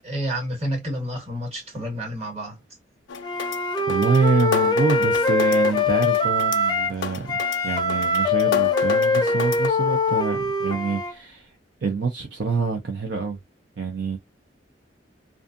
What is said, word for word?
ايه يا عم، فينك كده من اخر ماتش اتفرجنا عليه مع بعض؟ والله موجود، بس يعني انت عارف طبعا ال- يعني مشاغل وبتاع، بس هو في نفس الوقت يعني الماتش بصراحة كان حلو أوي يعني.